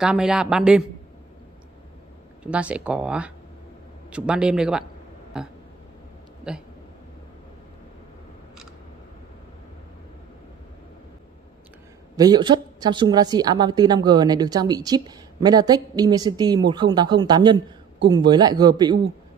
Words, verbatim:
camera ban đêm. Chúng ta sẽ có chụp ban đêm đây các bạn. À, đây. Về hiệu suất, Samsung Galaxy A ba mươi tư năm G này được trang bị chip MediaTek Dimensity một không tám không tám nhân cùng với lại giê pê u